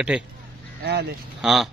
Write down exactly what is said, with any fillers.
हाँ